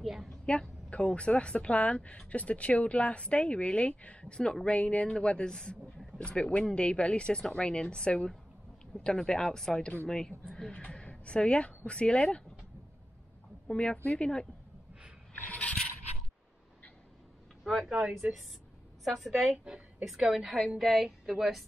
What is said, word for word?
Yeah. Yeah, cool. So that's the plan. Just a chilled last day, really. It's not raining. The weather's it's a bit windy, but at least it's not raining. So we've done a bit outside, haven't we? Yeah. So yeah, we'll see you later when we have movie night. Right guys, this Saturday it's going home day, the worst